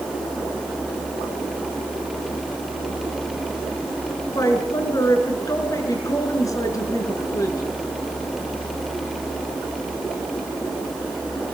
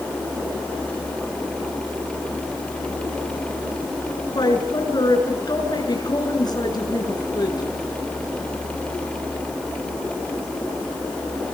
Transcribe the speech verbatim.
I wonder if it got maybe cold inside to think of food.